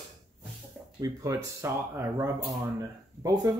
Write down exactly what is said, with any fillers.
we put so uh, rub on both of them.